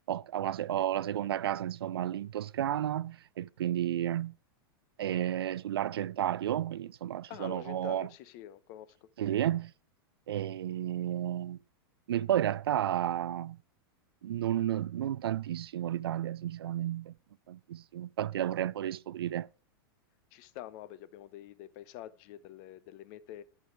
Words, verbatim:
ho, ho una, ho la seconda casa insomma lì in Toscana e quindi eh, sull'Argentario, quindi insomma ci ah, sono... Sì, sì, lo conosco. Sì, e... ma poi in realtà non, non tantissimo l'Italia, sinceramente, non tantissimo. Infatti la vorrei un po' riscoprire. Ci stanno, vabbè, abbiamo dei, dei paesaggi e delle, delle mete